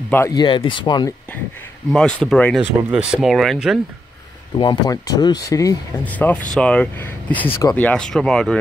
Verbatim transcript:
But yeah, this one, most of the Barinas were the smaller engine, the one point two City and stuff. So this has got the Astra motor in